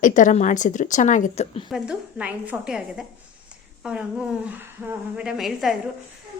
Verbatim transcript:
ಈ ಥರ ಮಾಡಿಸಿದ್ರು, ಚೆನ್ನಾಗಿತ್ತು. ಬಂದು ನೈನ್ ಫಾರ್ಟಿ ಆಗಿದೆ. ಅವ್ರು ಹಂಗೂ ಮೇಡಮ್ ಹೇಳ್ತಾಯಿದ್ರು